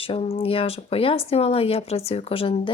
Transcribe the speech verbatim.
Що я вже пояснювала, я працюю кожен день.